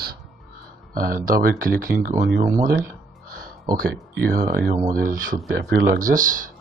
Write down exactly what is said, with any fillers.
uh, double clicking on your model. Okay, your, your model should be appear like this.